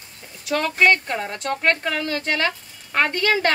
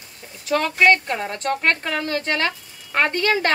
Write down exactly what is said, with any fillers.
chocolate colour chocolate colour എന്ന് വെച്ചാൽ അധികം